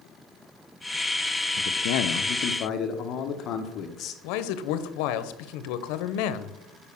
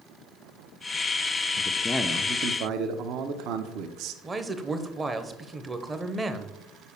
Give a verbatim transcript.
At the piano, he confided all the conflicts. Why is it worthwhile speaking to a clever man?